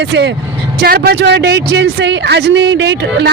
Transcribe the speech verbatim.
છે. ચાર પાંચ વાર ડેટ ચેન્જ થઈ, આજની ડેટ